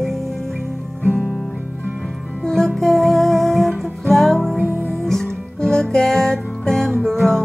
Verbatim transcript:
Look at the flowers, look at them grow.